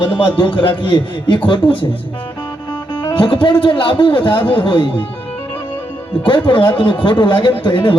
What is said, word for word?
મનમાં દુઃખ રાખીએ એ ખોટું છે। હક પણ જો લાંબુ વધારવું હોય, કોઈ પણ વાતનું ખોટું લાગે ને તો એને